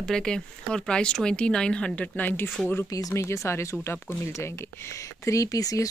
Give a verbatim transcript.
Fabric है और price twenty nine hundred ninety four rupees में ये सारे सूट आपको मिल जाएंगे। थ्री पीस ये